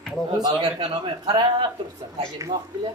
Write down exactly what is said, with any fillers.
Bolgarka nomi qarab turibsan, tagini noq bilan.